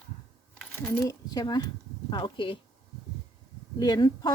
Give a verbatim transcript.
อันนี้ใช่ไหมอ่าโอเคเหรียญพ